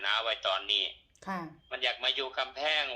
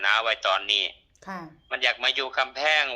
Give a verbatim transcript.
นะไว้ตอนนี้ค่ะมันอยากมาอยู่คำแพง